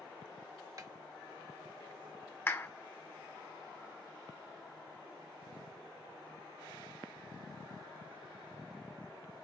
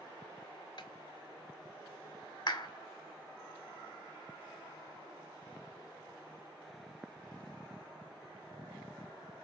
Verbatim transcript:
(no speech)